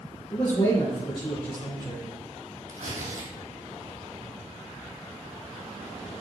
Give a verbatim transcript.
It was Weymouth that you were just entering.